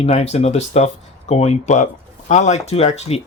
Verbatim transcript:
knives and other stuff going, but I like to actually